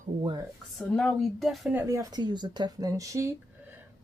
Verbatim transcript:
works. So now we definitely have to use a Teflon sheet.